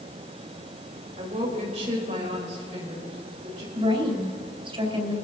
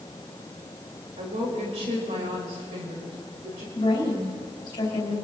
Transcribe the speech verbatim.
I woke and chewed my honest fingers. Rain struck every